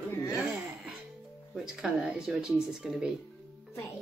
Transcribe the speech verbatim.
Yeah. Which colour is your Jesus going to be? Red.